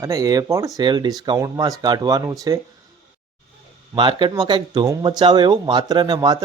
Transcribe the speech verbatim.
અને એ પણ સેલ ડિસ્કાઉન્ટમાં જ કાઢવાનું છે. માર્કેટમાં કંઈક ધૂમ મચાવે એવું માત્ર ને માત્ર